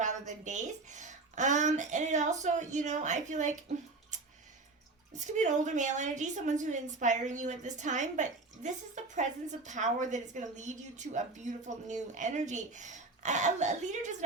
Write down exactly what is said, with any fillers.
rather than days. Um, and it also, you know, I feel like this could be an older male energy, someone who's inspiring you at this time, but this is the presence of power that is going to lead you to a beautiful new energy. A, a leader doesn't